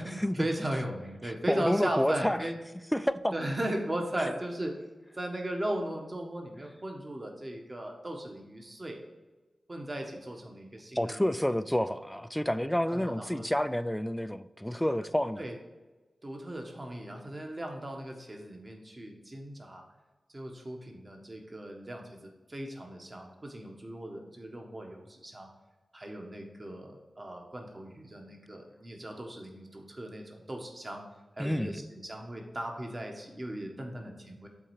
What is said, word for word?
非常有名，对，非常广东的下饭，可以国菜。对，国菜就是在那个肉糯粥末里面混入了这个豆豉鲮鱼碎，混在一起做成了一个新好的特色的做法啊，就感觉让那种自己家里面的人的那种独特的创意。对，独特的创意，然后它再晾到那个茄子里面去煎炸，最后出品的这个亮茄子非常的香，不仅有猪肉的这个肉末油脂香，还有那个，呃，罐头鱼的那个你也知道豆豉鲮鱼独特的那种豆豉香，还有那个嗯。咸香味搭配在一起，又有一点淡淡的甜味。